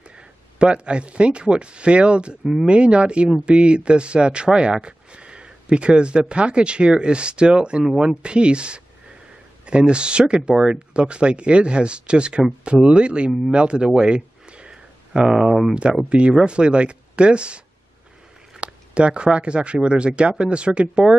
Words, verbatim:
But I think what failed may not even be this uh, triac, because the package here is still in one piece, and the circuit board looks like it has just completely melted away. Um, that would be roughly like this. That crack is actually where there's a gap in the circuit board.